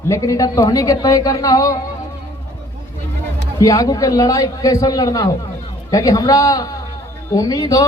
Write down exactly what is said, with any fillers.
लेकिन इधर तोहनी के तय करना हो कि आगू के लड़ाई कैसे लड़ना हो, क्योंकि हमरा उम्मीद हो